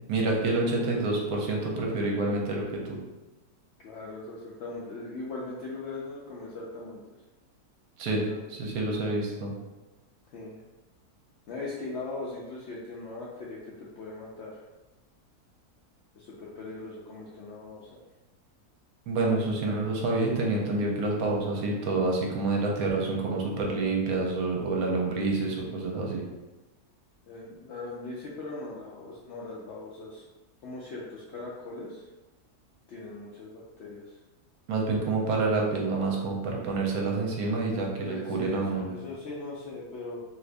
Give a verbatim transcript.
Mira que el ochenta y dos por ciento prefiere igualmente lo que tú. Claro, es exactamente. Igualmente hay lugares donde comen saltamontes. Sí, sí, sí, los he visto. Sí. No, es que la babosa inclusive tiene una bacteria que te puede matar. Es súper peligroso comerte una babosa. Bueno, eso sí no lo sabía y tenía entendido que las babosas y todo así como de la tierra son como súper limpias o, o las lombrices o cosas así. Eh, la lombriz sí, pero no, la babos- no las babosas. Como ciertos caracoles tienen muchas bacterias. Más bien como para la piel, no más como para ponérselas encima y ya que le Eh, curen a sí, uno. eso sí no sé, pero